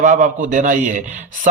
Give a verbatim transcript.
जवाब आपको देना ही है।